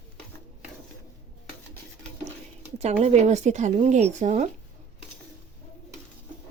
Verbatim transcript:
चांगलं व्यवस्थित हलवून घ्यायचं.